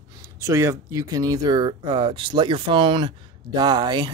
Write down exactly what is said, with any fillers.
So you have you can either uh, just let your phone die